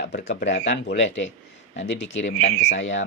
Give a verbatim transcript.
berkeberatan boleh deh, nanti dikirimkan ke saya